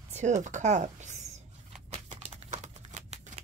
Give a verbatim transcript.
Two of Cups.